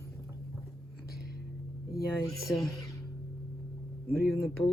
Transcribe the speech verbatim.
яйця рівноположні.